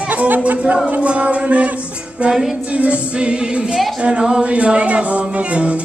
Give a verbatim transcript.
Over the wilderness, right into the sea, and all the other